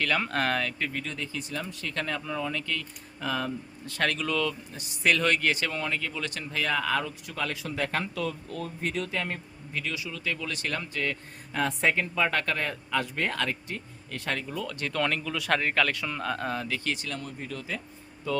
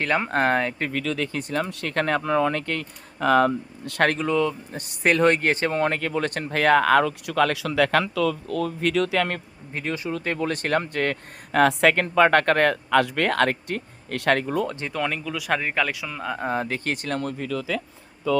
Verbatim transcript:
ছিলাম একটি ভিডিও দেখিয়েছিলাম, সেখানে আপনারা অনেকেই শাড়িগুলো সেল হয়ে গিয়েছে এবং অনেকে বলেছেন ভাইয়া আরও কিছু কালেকশন দেখান। তো ওই ভিডিওতে আমি ভিডিও শুরুতে বলেছিলাম যে সেকেন্ড পার্ট আকারে আসবে আরেকটি এই শাড়িগুলো, যেহেতু অনেকগুলো শাড়ির কালেকশন দেখিয়েছিলাম ওই ভিডিওতে। তো